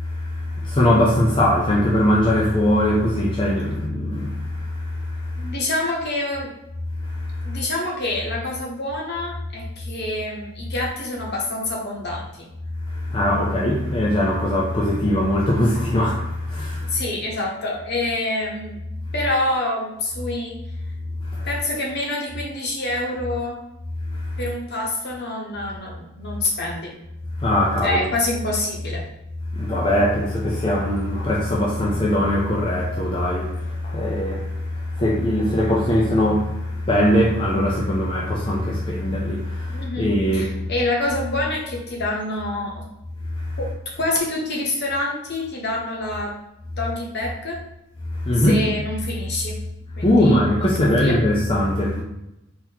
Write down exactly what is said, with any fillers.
Sono abbastanza alti anche per mangiare fuori o così, cioè... Diciamo che, diciamo che la cosa buona è che i piatti sono abbastanza abbondanti. Ah, ok, è già una cosa positiva, molto positiva. Sì, esatto. Ehm, però sui, penso che meno di quindici euro per un pasto non, non- non spendi. Ah, È cavolo. quasi impossibile. Vabbè, penso che sia un prezzo abbastanza idoneo e corretto, dai. Eh, se, il- se le porzioni sono belle, allora secondo me posso anche spenderli. Mhm. E E la cosa buona è che ti danno, quasi tutti i ristoranti ti danno la doggy bag se Mhm. non finisci. Uh, ma Quindi questo è veramente ti, interessante.